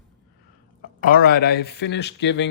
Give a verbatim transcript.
All right, I have finished giving